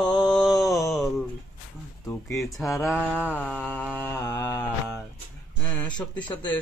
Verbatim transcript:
তোকে ছাড়া। শক্তির সাথে